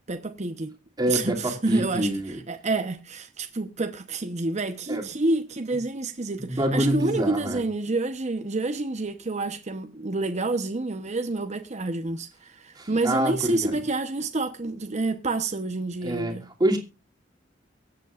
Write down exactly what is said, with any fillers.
Peppa Pig. É, Peppa Eu acho que. Pig. É, é, tipo, Peppa Pig, velho. Que, É, que, que desenho esquisito. Acho bagulho que o único bizarro, é. desenho de hoje, de hoje em dia que eu acho que é legalzinho mesmo é o Backyardigans. Mas eu Ah, nem tô sei se ligado. Backyardigans toca, é, passa hoje em dia É, ainda. hoje